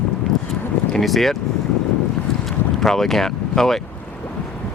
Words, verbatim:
Can you see it? Probably can't. Oh wait.